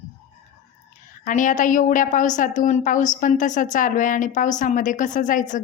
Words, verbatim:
आणि आता एवढ्या पावसातून, पाऊस पण तसा चालू आहे आणि पावसामध्ये कसं जायचं